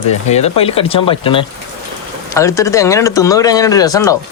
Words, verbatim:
അതെ ഏതാ പൈല് കടിച്ചാൻ പറ്റണേ അടുത്തൊരുത്ത് എങ്ങനെയുണ്ട് തിന്നോടെ എങ്ങനെയുണ്ട് രസമുണ്ടോ